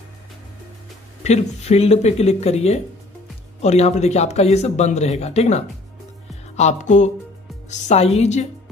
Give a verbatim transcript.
फिर फील्ड पे क्लिक करिए और यहाँ पर देखिए आपका ये सब बंद रहेगा, ठीक ना। आपको साइज